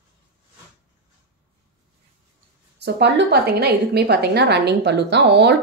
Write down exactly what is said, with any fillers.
So பல்லு பார்த்தீங்கன்னா இதுக்குமே பார்த்தீங்கன்னா ரன்னிங் பல்லு தான். ஆல்